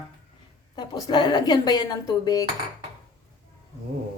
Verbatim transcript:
Tapos lalagyan ba yan ng tubig? Oh.